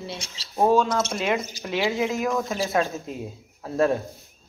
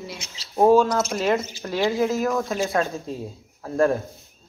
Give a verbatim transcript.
ਉਹ ਨਾ plate plate ਜਿਹੜੀ ਉਹ ਥੱਲੇ ਛੱਡ ਦਿੱਤੀ ਹੈ ਅੰਦਰ